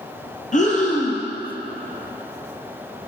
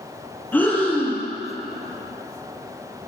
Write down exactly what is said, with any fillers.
(no speech)